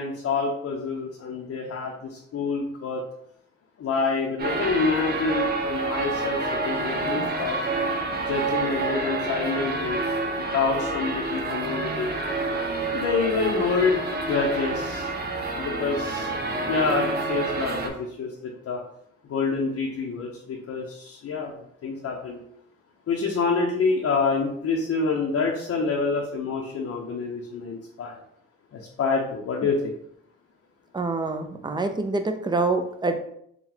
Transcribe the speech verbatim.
and solve puzzles, and they have this cool cut vibe. Nothing imagine myself sitting with rooftop, judging the mirror silently, couch completely community. They even hold grudges because yeah, it feels lots of issues with the golden retrievers because yeah, things happen, which is honestly uh, impressive, and that's a level of emotion organization I inspire aspire to. What do you think? Uh, I think that a crow, a